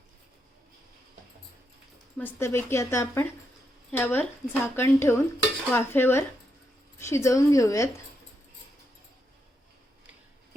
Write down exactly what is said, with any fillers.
मस्तपैकी आता आपण ह्यावर झाकण ठेवून वाफेवर शिजवून घेऊयात।